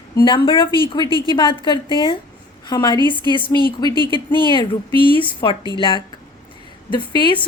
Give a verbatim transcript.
Number of equity की बात करते हैं। हमारी इस केस में इक्विटी कितनी है, rupees forty lakh. The face